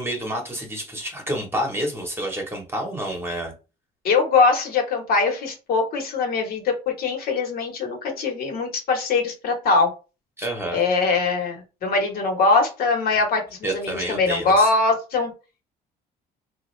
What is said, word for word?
no meio do mato, você diz, tipo, acampar mesmo? Você gosta de acampar ou não? É... Eu gosto de acampar, eu fiz pouco isso na minha vida, porque infelizmente eu nunca tive muitos parceiros para tal. Aham. É, meu marido não gosta, a maior parte dos meus Eu amigos também também não odeio, nossa. gostam.